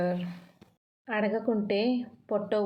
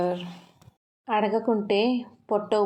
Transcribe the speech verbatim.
అడగకుంటే పొట్ట